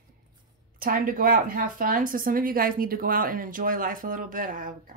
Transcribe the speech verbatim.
time to go out and have fun. So some of you guys need to go out and enjoy life a little bit. I,